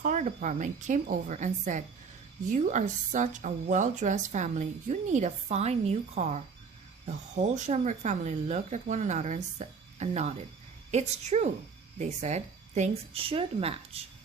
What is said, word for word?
car department came over and said, "You are such a well-dressed family. You need a fine new car." The whole Shamrock family looked at one another and, and nodded. "It's true," they said. "Things should match."